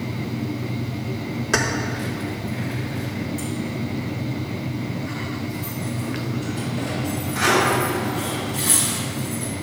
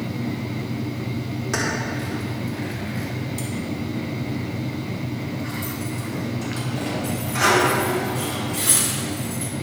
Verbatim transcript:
(no speech)